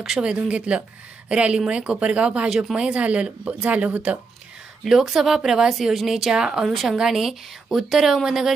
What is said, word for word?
लक्ष वेधून घेतलं. रॅलीमुळे कोपरगाव भाजपमय झालं झालं होतं. लोकसभा प्रवास योजनेच्या अनुषंगाने उत्तर अहमदनगर